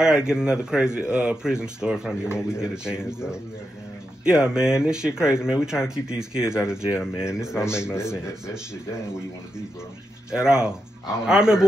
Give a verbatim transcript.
I gotta get another crazy uh, prison story from you when we get a chance, though. Yeah, man, this shit crazy, man. We trying to keep these kids out of jail, man. This don't make no sense. That shit, that ain't where you want to be, bro. At all. I, I remember.